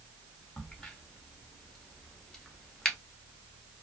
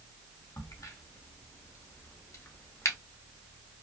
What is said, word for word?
(no speech)